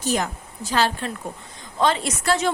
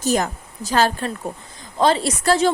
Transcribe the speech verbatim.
किया झारखंड को, और इसका जो